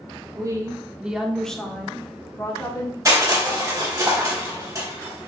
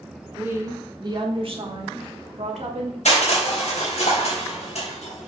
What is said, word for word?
We, the undersigned, brought up in